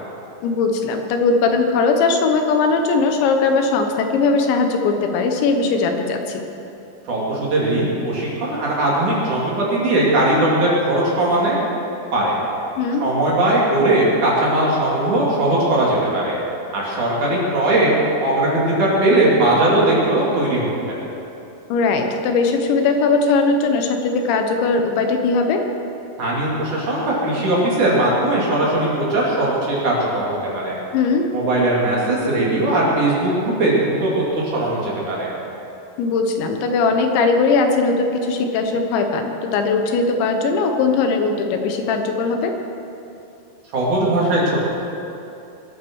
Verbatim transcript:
বুঝলাম। তবে উৎপাদন খরচ আর সময় কমানোর জন্য সরকার বা সংস্থা কিভাবে সাহায্য করতে পারে সেই বিষয়ে জানতে চাচ্ছি। স্বল্প সুদের ঋণ, প্রশিক্ষণ আর আধুনিক যন্ত্রপাতি দিয়ে কারিগরদের খরচ কমানো পারে। হুম। সমবায় করে কাঁচামাল সংগ্রহ সহজ করা যেতে পারে। আর সরকারি ক্রয়ে অগ্রাধিকার পেলে বাজারও দেখলো তৈরি হচ্ছে। রাইট। তবে এসব সুবিধার খবর ছড়ানোর জন্য সবচেয়ে কার্যকর উপায়টা কি হবে? স্থানীয় প্রশাসন বা কৃষি অফিসের মাধ্যমে সরাসরি প্রচার সবচেয়ে কার্যকর হতে পারে। হুম। মোবাইলের মেসেজ, রেডিও আর ফেসবুক গ্রুপে দ্রুত তথ্য ছড়ানো যেতে পারে। বুঝলাম। তবে অনেক কারিগরই আছে নতুন কিছু শিখতে আসলে ভয় পান। তো তাদের উৎসাহিত করার জন্য কোন ধরনের উদ্যোগটা বেশি কার্যকর হবে? সহজ ভাষায় ছোট